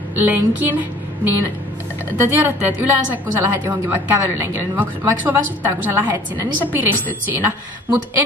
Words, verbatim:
lenkin, niin te tiedätte, että yleensä kun sä lähet johonkin vaikka kävelylenkille, niin vaikka sua väsyttää kun sä lähet sinne, niin sä piristyt siinä. Mut